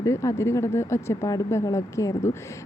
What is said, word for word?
അതിന് കിടന്ന് ഒച്ചപ്പാടും ബഹളമൊക്കെ ആയിരുന്നു.